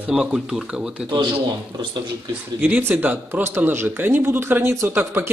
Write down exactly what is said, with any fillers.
Самокультурка вот это. Тоже он, просто в жидкой среде. Гериций, да, просто на жидкой. Они будут храниться вот так в пакете.